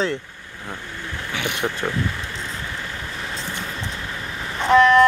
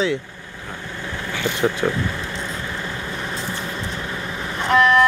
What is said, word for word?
ये अच्छा अच्छा